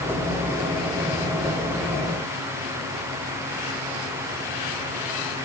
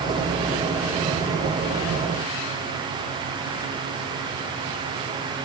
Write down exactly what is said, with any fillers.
(no speech)